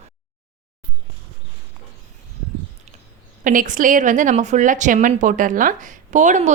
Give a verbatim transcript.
இப்போ next layer வந்து நம்ம ஃபுல்லாக செம்மண் போட்டுடலாம். போடும்போது